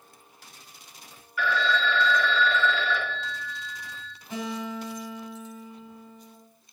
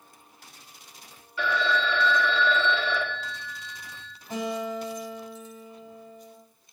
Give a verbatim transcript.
(no speech)